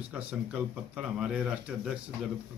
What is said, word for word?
इसका संकल्प पत्र हमारे राष्ट्रीय अध्यक्ष जगत